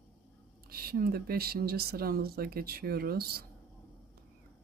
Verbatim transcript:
Şimdi beşinci sıramıza geçiyoruz.